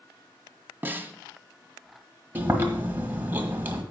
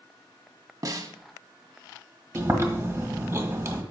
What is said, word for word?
(no speech)